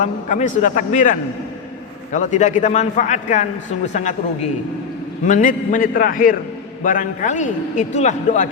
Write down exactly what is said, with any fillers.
Kami sudah takbiran. Kalau tidak kita manfaatkan, sungguh sangat rugi. Menit-menit terakhir, barangkali itulah doa kita.